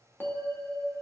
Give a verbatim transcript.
(no speech)